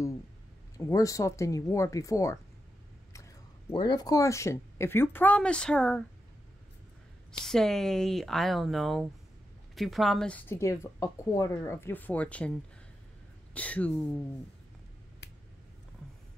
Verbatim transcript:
worse off than you were before. Word of caution. If you promise her, say, I don't know, if you promise to give a quarter of your fortune to